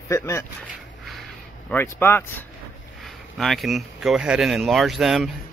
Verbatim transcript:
fitment, right spots. Now I can go ahead and enlarge them